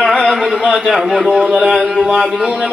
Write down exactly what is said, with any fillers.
أعبد ما تعبدون ولا أنتم عابدون